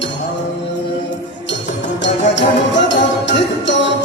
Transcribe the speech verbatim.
(no speech)